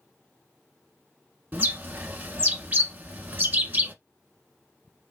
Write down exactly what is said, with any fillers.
(no speech)